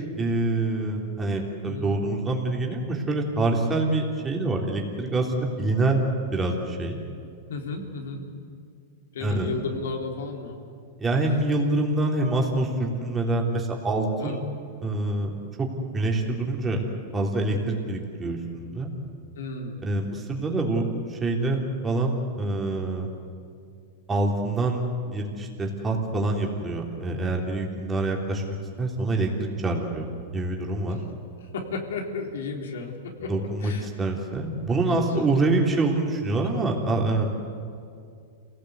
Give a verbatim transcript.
eee, hani, tabii doğduğumuzdan beri geliyor ama şöyle tarihsel bir şeyi de var. Elektrik aslında bilinen biraz bir şey. Hı hı. Hı hı. Yani Yani, yıldırımlarda falan mı? ya, hem yıldırımdan hem aslında o sürtünmeden mesela altın, ııı, çok güneşte durunca fazla elektrik biriktiriyor üstünde. Hımm. Eee, Mısır'da da bu şeyde falan, ııı, altından bir, işte, taht falan yapılıyor. Eee, eğer biri hükümdâra yaklaşmak isterse ona elektrik çarpıyor gibi bir durum var. İyiymiş ha. Dokunmak isterse. Bunun aslında uhrevi bir şey olduğunu düşünüyorlar ama a